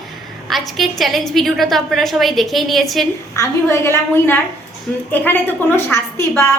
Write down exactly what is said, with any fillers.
আজকের চ্যালেঞ্জ ভিডিওটা তো আপনারা সবাই দেখেই নিয়েছেন। আমি হয়ে গেলাম উইনার। এখানে তো কোনো শাস্তি বা